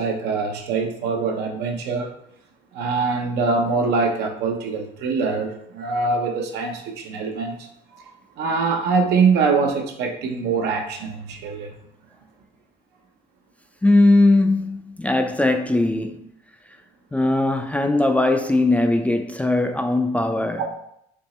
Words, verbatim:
like a straightforward adventure and uh, more like a political thriller uh, with the science fiction elements. Uh, I think I was expecting more action initially. Hmm, exactly. Uh, and the Y C navigates her own power.